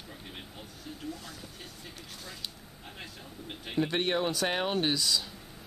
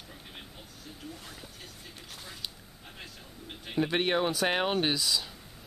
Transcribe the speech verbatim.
And the video and sound is